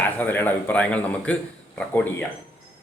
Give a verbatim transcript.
ആരാധകരുടെ അഭിപ്രായങ്ങൾ നമുക്ക് റെക്കോർഡ് ചെയ്യാം.